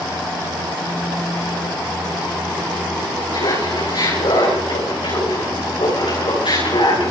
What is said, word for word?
(no speech)